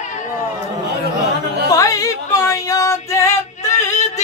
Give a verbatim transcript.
भाई पाइया दे